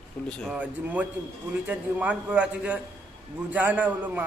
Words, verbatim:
police police जिमान को बुझाना